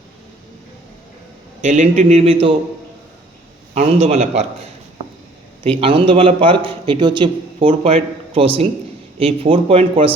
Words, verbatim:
L N T নির্মিত আনন্দমেলা park. তো এই আনন্দমেলা পার্ক এটি হচ্ছে ফোর পয়েন্ট ক্রসিং। এই ফোর পয়েন্ট ক্রসিং